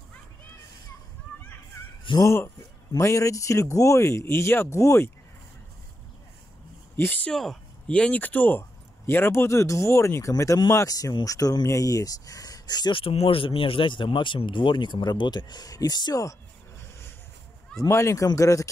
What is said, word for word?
Но мои родители гои, и я гой. И все. Я никто. Я работаю дворником. Это максимум, что у меня есть. Все, что может меня ждать, это максимум дворником работы. И все. В маленьком городке